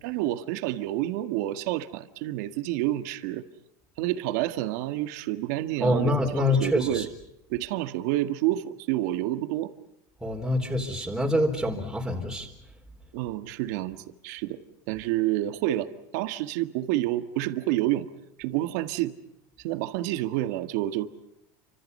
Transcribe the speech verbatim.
但是我很少游，因为我哮喘，就是每次进游泳池，它那个漂白粉啊，又水不干净啊，哦，每次呛那那了水就会，确实是。对，呛了水会不舒服，所以我游的不多。哦，那确实是，那这个比较麻烦，就是。嗯，是这样子，是的，但是会了。当时其实不会游，不是不会游泳，是不会换气。现在把换气学会了，就就